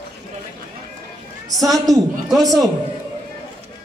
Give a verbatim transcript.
Satu kosong.